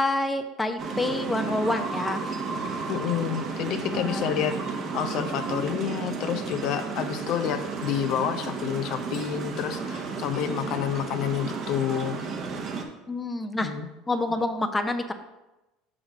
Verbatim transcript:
Taipei seratus satu ya. Mm-hmm. Jadi kita bisa lihat observatorinya, terus juga abis itu lihat di bawah shopping-shopping, terus cobain makanan-makanannya gitu. Hmm, nah, ngomong-ngomong makanan nih Kak,